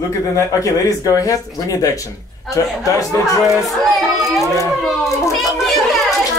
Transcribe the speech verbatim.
Look at the night. Okay, ladies, go ahead. We need action. Okay. Touch the dress. Yeah. Thank you, guys.